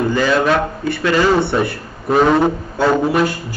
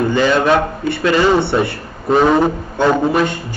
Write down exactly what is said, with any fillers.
leva esperanças com algumas